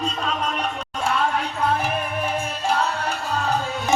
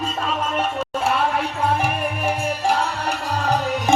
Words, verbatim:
তারে তো তারাই পারে তারাই পারে